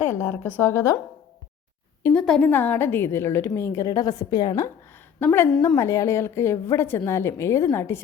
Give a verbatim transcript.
എല്ലാവർക്കും സ്വാഗതം. ഇന്ന് തനി നാടൻ രീതിയിലുള്ളൊരു മീൻകറിയുടെ റെസിപ്പിയാണ്. നമ്മളെന്നും മലയാളികൾക്ക് എവിടെ ചെന്നാലും ഏത് നാട്ടിൽ